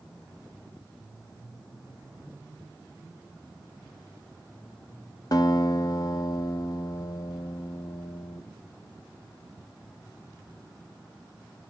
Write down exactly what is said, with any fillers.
(no speech)